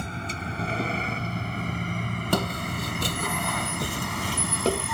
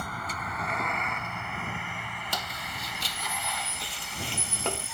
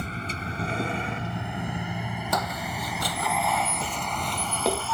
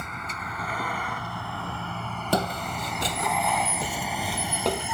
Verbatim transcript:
(no speech)